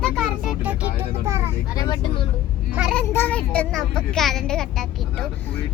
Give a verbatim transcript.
Current കട്ടാക്കിട്ടു.